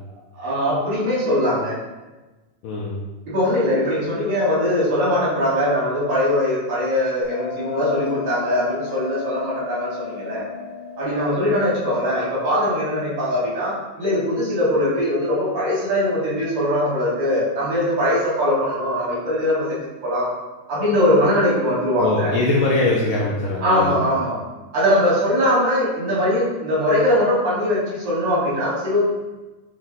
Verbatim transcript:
ஆ அப்படியுமே சொல்லலாங்க. ம். இப்ப ஒண்ணும் இல்ல. இப்ப நீங்க சொன்னீங்க வந்து சொல்ல மாட்டேன்றாங்க. நான் வந்து பழையோட பழைய எனக்கு இவங்கலாம் சொல்லிக் குடுத்தாங்க அப்படின்னு சொல்ல சொல்ல மாட்டேன்றாங்கன்னு சொன்னீங்கல்ல. அப்படி நம்ம சொல்லிட்டோம்னு வச்சுக்கோங்களேன், இப்ப பார்க்கிறவங்க என்ன நினைப்பாங்க அப்படின்னா, இல்ல இது புது சீல போல இருக்கு. இது வந்து ரொம்ப பழசு தான் இவங்க திருப்பியும் சொல்றாங்க போல இருக்கு. நம்ம எதுக்கு பழையச ஃபாலோ பண்ணணும்? நம்ம இப்ப இருக்கிறத நம்ம செஞ்சுட்டு போலாம். அப்படின்ற ஒரு மனநிலைக்கு ஓ! வந்துருவாங்க. எதிர்மறையா யோசிக்க ஆரம்பிச்சுர்றாங்க ஆமா, இல்லைங்களா? ஆமா. அத நம்ம சொல்லாம இந்த மாரி இந்த முறைகள மட்டும் பண்ணி வச்சு சொன்னோம் அப்படின்னா, சரி